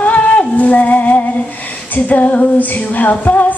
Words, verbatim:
led to those who help us